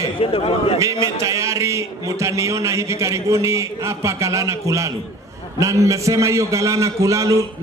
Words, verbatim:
Mimi tayari mutaniona hivi karibuni hapa Galana Kulalu. Na nimesema hiyo Galana Kulalu